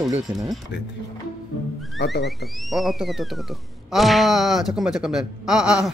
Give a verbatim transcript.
올려도 되나요? 네네. 왔다 갔다. 어 왔다 갔다 왔다 갔다. 아 잠깐만 잠깐만. 아 아.